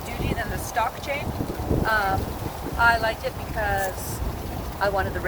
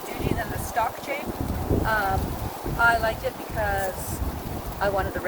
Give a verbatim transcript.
duty than the stock chain. Um, I liked it because I wanted the